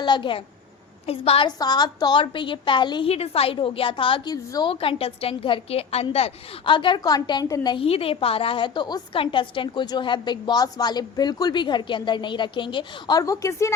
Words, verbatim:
अलग है। इस बार साफ तौर पे ये पहले ही डिसाइड हो गया था कि जो कंटेस्टेंट घर के अंदर अगर कंटेंट नहीं दे पा रहा है तो उस कंटेस्टेंट को जो है बिग बॉस वाले बिल्कुल भी घर के अंदर नहीं रखेंगे और वो किसी